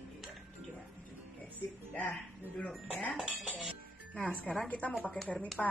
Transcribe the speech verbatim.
Oke, sip. Dah, ini dulu ya. Nah, sekarang kita mau pakai vermipan.